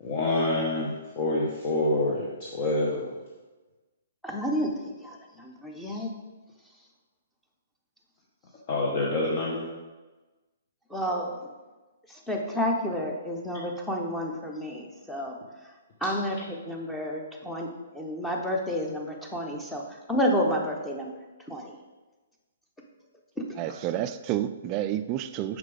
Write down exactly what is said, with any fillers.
one, forty-four, twelve. I didn't think out a number yet. Oh, there another number? Well, spectacular is number twenty-one for me, so I'm going to pick number twenty, and my birthday is number twenty, so I'm going to go with my birthday number, twenty. All right, so that's two. That equals two.